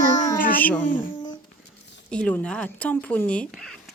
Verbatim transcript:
plus jaune. Ilona a tamponné